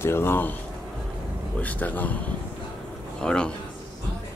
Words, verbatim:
Still on. We're stuck on. Hold on.